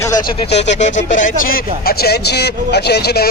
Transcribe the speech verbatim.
चर्चा करायची आठशे ऐंशी आठशे ऐंशी